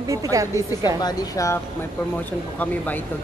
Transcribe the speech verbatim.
Bisikan, bisikan. Sa Body Shop, may promotion po kami by two